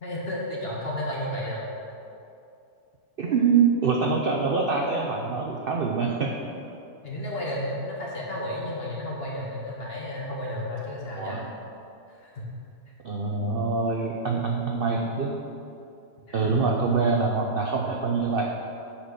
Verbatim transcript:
Hay tôi, tôi chọn câu trả lời như vậy rồi. Ủa sao không chọn đâu, bữa ta tới hỏi nó phá hủy mà. Thì nếu nó quay được thì nó phải sẽ phá hủy, nhưng mà nếu nó không quay được thì nó phải ờ, không quay được thôi chứ sao giờ. Ủa, ờ, ơi, ăn ăn ăn may không biết. Ừ đúng rồi, câu B là là không thể coi như vậy.